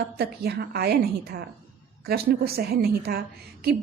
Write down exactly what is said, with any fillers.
अब तक यहाँ आया नहीं था। कृष्ण को सहन नहीं था कि